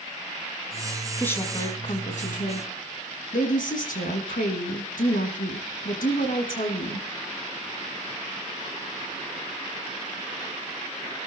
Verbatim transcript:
The shepherd comforted her. Lady sister, I pray you, do not weep, but do what I tell you.